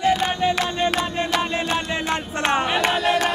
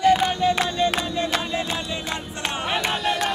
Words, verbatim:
लाल लाल लाल लाल लाल लाल चला